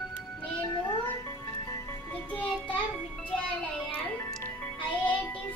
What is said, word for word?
నేను నికేత విద్యాలయం ఐఐటి